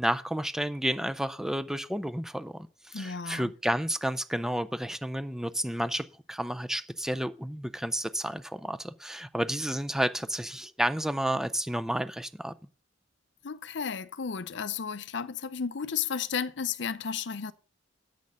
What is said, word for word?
Nachkommastellen gehen einfach, äh, durch Rundungen verloren. Ja. Für ganz, ganz genaue Berechnungen nutzen manche Programme halt spezielle unbegrenzte Zahlenformate. Aber diese sind halt tatsächlich langsamer als die normalen Rechenarten. Okay, gut. Also ich glaube, jetzt habe ich ein gutes Verständnis, wie ein Taschenrechner